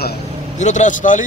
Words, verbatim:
zero त्रै चौताली